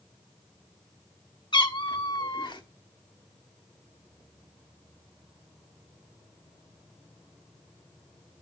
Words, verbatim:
(no speech)